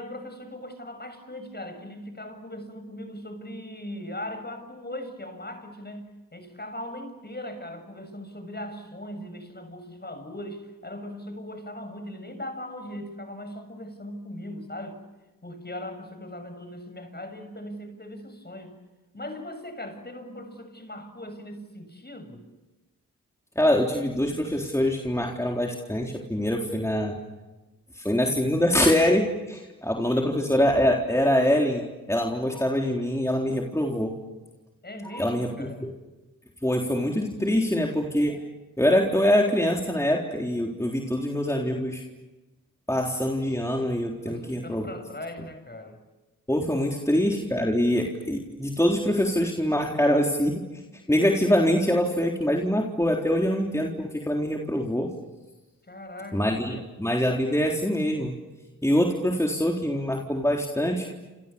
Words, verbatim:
um professor que eu gostava bastante, cara, que ele ficava conversando comigo sobre a área que eu atuo hoje, que é o marketing, né? A gente ficava a aula inteira, cara, conversando sobre ações, investir na bolsa de valores. Era um professor que eu gostava muito, ele nem dava aula direito, ficava mais só conversando comigo, sabe? Porque eu era uma pessoa que eu usava entrando nesse mercado e ele também sempre teve esse sonho. Mas e você, cara? Você teve algum professor que te marcou assim nesse sentido? Cara, eu tive dois professores que me marcaram bastante. A primeira foi na, foi na segunda série. Ah, O nome da professora era, era Ellen. Ela não gostava de mim e ela me reprovou. É Ela me mesmo, cara? reprovou. Foi, foi muito triste, né? Porque eu era, eu era criança na época e eu, eu vi todos os meus amigos passando de ano e eu tendo que Ficando pra reprovar. trás, né, cara? Pô, foi muito triste, cara. E, e de todos os professores que me marcaram assim, negativamente, ela foi a que mais me marcou. Até hoje eu não entendo por que que ela me reprovou. Caraca, Mas, cara. mas a vida é assim mesmo. E outro professor que me marcou bastante